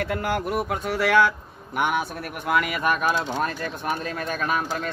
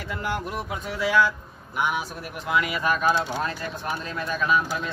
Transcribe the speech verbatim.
तन्नो गुरु प्रचोदयात् नाना सुगंधि पुष्पाणि यथा कालो भवानी च पुष्पांजलि में गणाम परमेश्वर